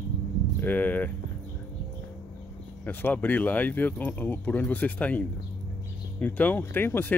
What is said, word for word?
É, é só abrir lá e ver por onde você está indo. Então, tenha consciência.